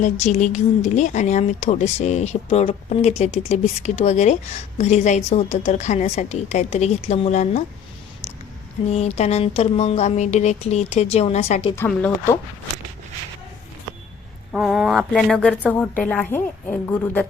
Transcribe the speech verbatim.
Jelly घेऊन दिली आणि आम्ही थोडेसे हे प्रोडक्ट पण घेतले, तिथले बिस्किट वगैरे. घरी जायचं होतं तर खाण्यासाठी काहीतरी घेतलं मुलांना. आणि त्यानंतर मग आम्ही डिरेक्टली इथे जेवणासाठी थांबलो होतो. आपल्या नगरचं हॉटेल आहे गुरुदत्त